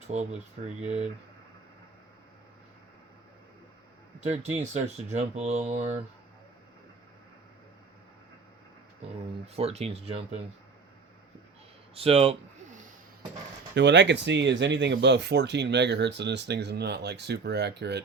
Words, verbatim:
twelve looks pretty good. thirteen starts to jump a little more. Um, fourteen's jumping. So, and what I could see is anything above fourteen megahertz on this thing's not like super accurate.